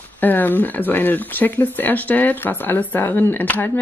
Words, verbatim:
ähm, also eine Checkliste erstellt, was alles darin enthalten wird.